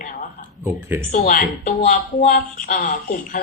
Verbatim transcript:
แล้วอะค่ะโอเคส่วนตัวพวกเอ่อกลุ่มพ